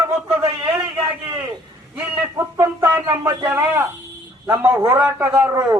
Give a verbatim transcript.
ಮೊತ್ತದ ಏಳಿಗೆಗಾಗಿ ಇಲ್ಲಿ ಕೂತಂತ ನಮ್ಮ ಜನ, ನಮ್ಮ ಹೋರಾಟಗಾರರು